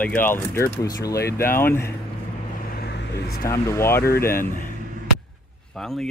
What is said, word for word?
I got all the dirt booster laid down. It's time to water it and finally